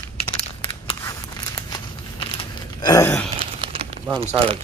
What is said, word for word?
Vamos a